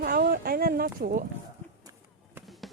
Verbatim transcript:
เอาไอ้นั่นเนาะสู